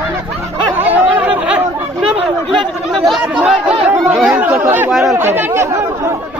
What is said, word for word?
viral